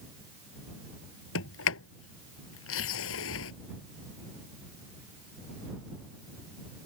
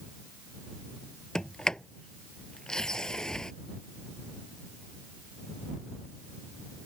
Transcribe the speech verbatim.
(no speech)